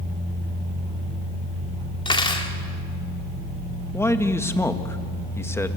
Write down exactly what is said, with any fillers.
Why do you smoke? He said.